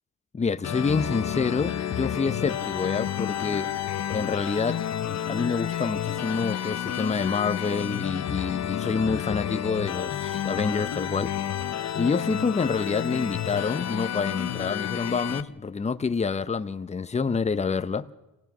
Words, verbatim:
Mira, te soy bien sincero, yo fui escéptico, ¿ya? Porque en realidad a mí me gusta muchísimo todo este tema de Marvel y, y- y soy muy fanático de los Avengers tal cual. Y yo fui porque en realidad me invitaron, no pagué mi entrada, me dijeron vamos, porque no quería verla, mi intención no era ir a verla.